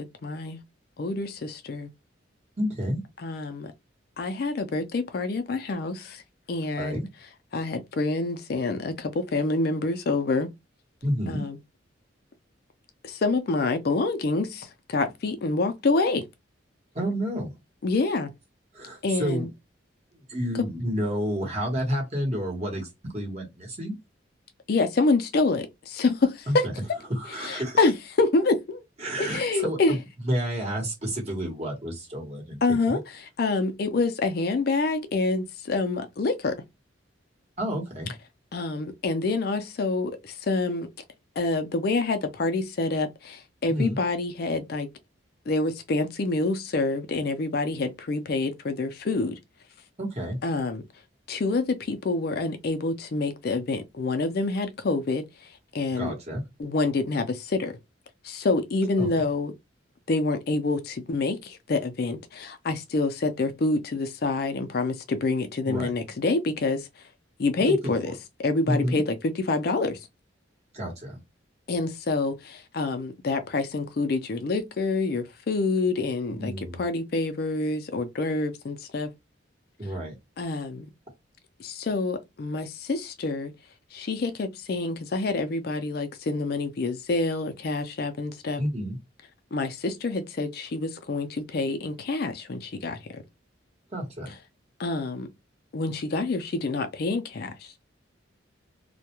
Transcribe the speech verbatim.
with my older sister. Okay. Um, I had a birthday party at my house, Right. and I had friends and a couple family members over. Mm-hmm. Um, some of my belongings got feet and walked away. Oh no. Yeah, So and do you co- know how that happened or what exactly went missing? yeah, someone stole it. So Okay. So uh, may I ask specifically what was stolen and uh-huh. taken? Um, it was a handbag and some liquor. Oh, okay. Um, and then also some uh the way I had the party set up, Mm-hmm. everybody had like there was fancy meals served and everybody had prepaid for their food. Okay. Um, Two of the people were unable to make the event. One of them had COVID and Gotcha. one didn't have a sitter. So even Okay. though they weren't able to make the event, I still set their food to the side and promised to bring it to them the Right. next day because you Yeah, paid for good point. this. Everybody Mm-hmm. paid like fifty-five dollars. Gotcha. And so um, that price included your liquor, your food, and like your Mm. party favors, hors d'oeuvres, and stuff. Right. Um, So my sister, she had kept saying, because I had everybody like send the money via Zelle or Cash App and stuff. Mm-hmm. My sister had said she was going to pay in cash when she got here. Gotcha. Um, when she got here, she did not pay in cash.